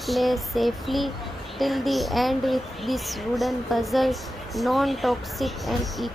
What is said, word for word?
play safely till the end with this wooden puzzle, non-toxic and eco